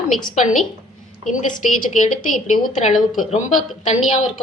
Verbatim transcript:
mix பண்ணி இந்த ஸ்டேஜுக்கு எடுத்து இப்படி ஊற்றுற அளவுக்கு ரொம்ப தண்ணியாகவும் இருக்க